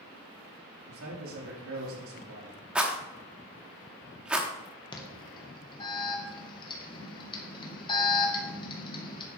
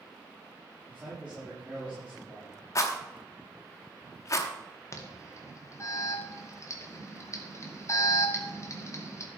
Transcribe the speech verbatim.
Scientists under carelessness and violence.